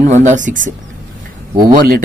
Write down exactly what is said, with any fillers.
one or six over liter